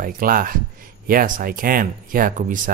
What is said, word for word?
Baiklah. Yes, I can. Ya, aku bisa.